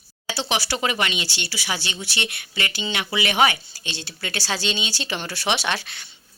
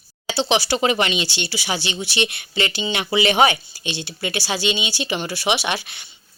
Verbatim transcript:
এত কষ্ট করে বানিয়েছি, একটু সাজিয়ে গুছিয়ে প্লেটিং না করলে হয়। এই যে প্লেটে সাজিয়ে নিয়েছি টমেটো সস আর